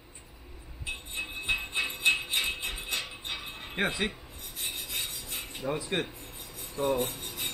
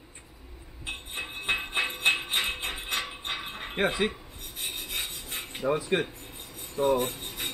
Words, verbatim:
Yeah, see? That was good. So